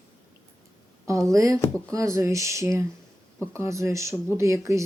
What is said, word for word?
Але показує ще, показує, що буде якийсь